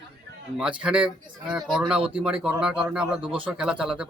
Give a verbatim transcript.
মাঝখানে করোনা অতিমারি করোনার কারণে আমরা দু বছর খেলা চালাতে